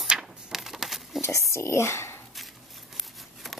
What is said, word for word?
Just see.